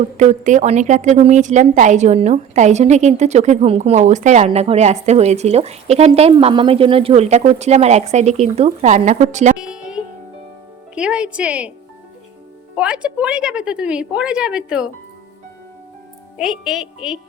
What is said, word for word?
উঠতে উঠতে অনেক রাত্রে ঘুমিয়েছিলাম, তাই জন্য তাই জন্য কিন্তু চোখে ঘুম ঘুম অবস্থায় রান্নাঘরে আসতে হয়েছিল। এখানটায় মামামের জন্য ঝোলটা করছিলাম আর এক সাইডে কিন্তু রান্না করছিলাম। কি হয়েছে? পড়ে যাবে তো, তুমি পড়ে যাবে তো। এই এই